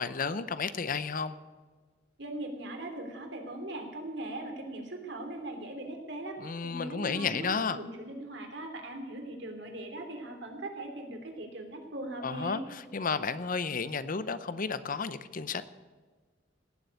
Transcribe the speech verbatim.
Bạn lớn trong ép tê a hông? Doanh nghiệp nhỏ đó thường khó về vốn nè, công nghệ và kinh nghiệm xuất khẩu nên là dễ bị lép vế lắm. Ừm, mình cũng Nhưng nghĩ mà vậy nếu áp đó. dụng sự linh hoạt á, và am hiểu thị trường nội địa đó thì họ vẫn có thể tìm được cái thị trường khách phù hợp À nè. há, nhưng mà bạn ơi, hiện nhà nước đó không biết là có những cái chính sách